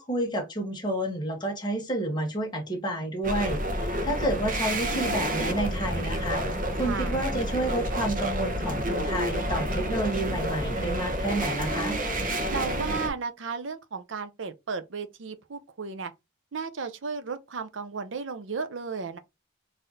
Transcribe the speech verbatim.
คุยกับชุมชนแล้วก็ใช้สื่อมาช่วยอธิบายด้วยถ้าเกิดว่าใช้วิธีแบบนี้ในไทยนะคะคุณคิดค่ะ ว่าจะช่วยลดความกังวลของคนไทยต่อเทคโนโลยีใหม่ๆได้มากแค่ไหนล่ะคะเราว่านะคะเรื่องของการเปิดเปิดเวทีพูดคุยเนี่ยน่าจะช่วยลดความกังวลได้ลงเยอะเลยอะนะ